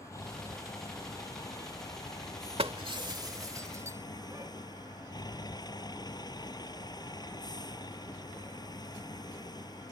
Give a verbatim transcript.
(no speech)